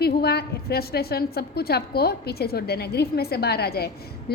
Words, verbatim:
भी हुआ, फ्रस्ट्रेशन, सब कुछ आपको पीछे छोड़ देना है, ग्रीफ में से बाहर आ जाए।